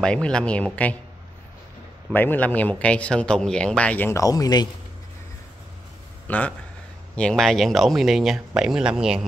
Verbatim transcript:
bảy mươi lăm ngàn một cây. bảy mươi lăm ngàn một cây, Sơn Tùng dạng ba dạng đổ mini. Đó, dạng ba dạng đổ mini nha, bảy mươi lăm ngàn.